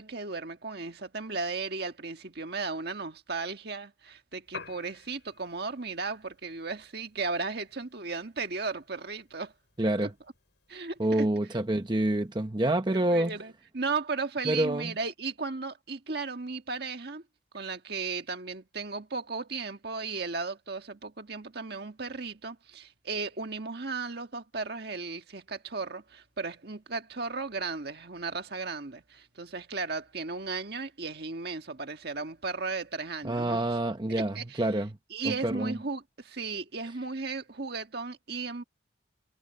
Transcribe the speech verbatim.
que duerme con esa tembladera y al principio me da una nostalgia de que pobrecito, ¿cómo dormirá? Porque vive así, ¿qué habrás hecho en tu vida anterior, perrito? Claro. Pucha, pellito. Ya, pero, Mira. No, pero feliz, pero, mira, y cuando, y claro, mi pareja, con la que también tengo poco tiempo, y él adoptó hace poco tiempo también un perrito, eh, unimos a los dos perros, él sí es cachorro, pero es un cachorro grande, es una raza grande. Entonces, claro, tiene un año y es inmenso, pareciera un perro de tres años, ¿no? ah, ya, claro, Y un es muy, perro. ju- sí, y es muy je- juguetón y